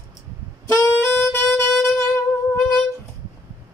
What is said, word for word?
(no speech)